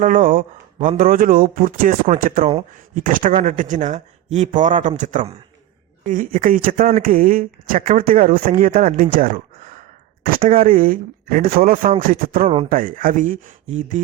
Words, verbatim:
లో వంద రోజులు పూర్తి చేసుకున్న చిత్రం ఈ కృష్ణగా నటించిన ఈ పోరాటం చిత్రం. ఇక ఈ చిత్రానికి చక్రవర్తి గారు సంగీతాన్ని అందించారు. కృష్ణ గారి రెండు సోలో సాంగ్స్ ఈ చిత్రంలో ఉంటాయి. అవి ఇది